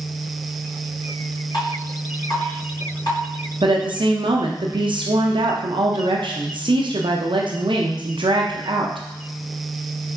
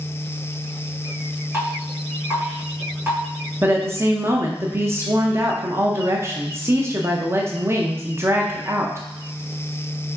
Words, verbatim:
But at the same moment the beast swarmed out from all directions, seized her by the legs and wings, and dragged her out.